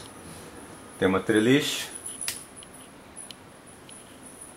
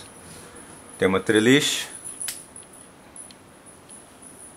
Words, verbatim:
Tem uma treliche.